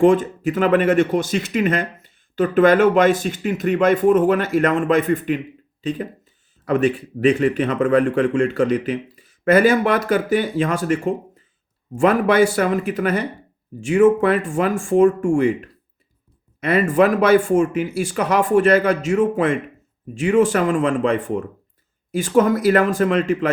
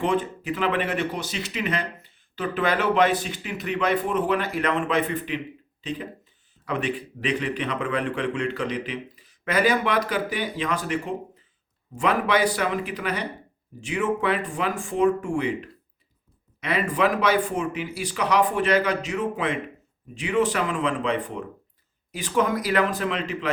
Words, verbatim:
कोज कितना बनेगा देखो सिक्सटीन है तो twelve by sixteen three by four होगा ना, इलेवन बाई फिफ्टीन। ठीक है, अब देख देख लेते हैं यहाँ पर वैल्यू कैलकुलेट कर लेते हैं। पहले हम बात करते हैं यहाँ से, देखो वन बाई सेवन कितना है zero point one four to eight and one by fourteen इसका हाफ हो जाएगा zero point zero seven one by four. इसको हम इलेवन से मल्टीप्लाई